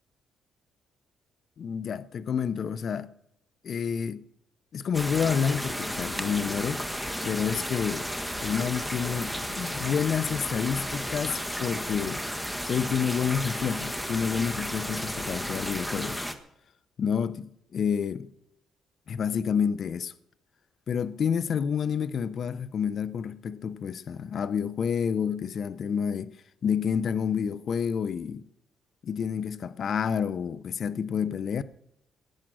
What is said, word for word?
Ya, te comento, o sea, eh, es como si fuera blanco que, o sea, que me muere, pero es que el man tiene buenas estadísticas porque él tiene buenos reflejos, tiene buenos reflejos este, para jugar videojuegos, ¿no? Ti- eh, es básicamente eso. Pero ¿tienes algún anime que me puedas recomendar con respecto pues a, a videojuegos, que sean tema de, de que entran a un videojuego y, y tienen que escapar o que sea tipo de pelea?